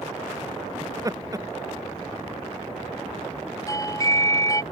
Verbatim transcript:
(no speech)